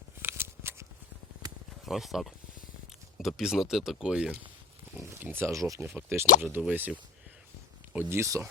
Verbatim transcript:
Ось так. До пізноти такої, кінця жовтня фактично вже довисів Одісо.